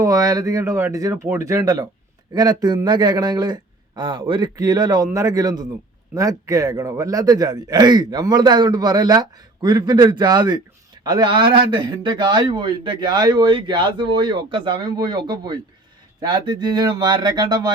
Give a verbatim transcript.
ഓലത്തിങ്ങോട്ട് അടിച്ചിട്ട് പൊടിച്ചിട്ടുണ്ടല്ലോ ഇങ്ങനെ തിന്നാ കേൾക്കണം നിങ്ങൾ ആ ഒരു കിലോ അല്ല ഒന്നര കിലോ തിന്നും എന്നാ കേൾക്കണം വല്ലാത്ത ജാതി നമ്മളതായതുകൊണ്ട് പറയല്ല കുരിപ്പിൻ്റെ ഒരു ചാതി അത് ആരാൻ്റെ എൻ്റെ കായ് പോയി എൻ്റെ ഗ്യായ് പോയി ഗ്യാസ് പോയി ഒക്കെ സമയം പോയി ഒക്കെ പോയി ചാത്തി മരക്കണ്ട